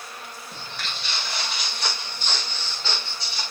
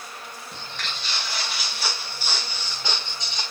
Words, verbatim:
(no speech)